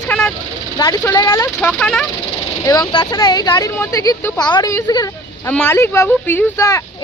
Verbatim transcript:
পাঁচখানা গাড়ি চলে গেল, ছখানা। এবং তাছাড়া এই গাড়ির মধ্যে কিন্তু পাওয়ার মিউজিকের মালিক বাবু পীযূষ দা